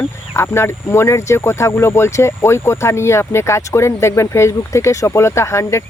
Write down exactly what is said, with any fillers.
আপনার মনের যে কথাগুলো বলছে ওই কথা নিয়ে আপনি কাজ করেন, দেখবেন ফেসবুক থেকে সফলতা হান্ড্রেড